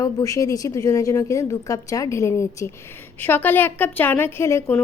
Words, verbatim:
বসিয়ে দিয়েছি দুজনের জন্য, কিন্তু দু কাপ চা ঢেলে নিচ্ছি। সকালে এক কাপ চা না খেলে কোনো